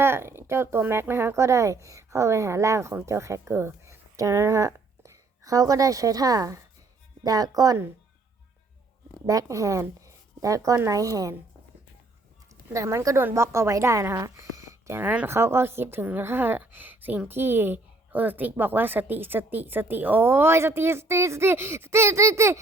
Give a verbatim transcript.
เจ้าตัวแม็กนะฮะก็ได้เข้าไปหาร่างของเจ้าแคคเกอร์จากนั้นนะฮะเขาก็ได้ใช้ท่าดราก้อนแบ็คแฮนด์ดราก้อนไนท์แฮนด์แต่มันก็โดนบล็อกเอาไว้ได้นะฮะจากนั้นเขาก็คิดถึงถ้าสิ่งที่โฮสติกบอกว่าสติสติสติโอ้ยสติสติสติสติสติ